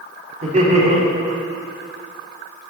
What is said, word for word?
(no speech)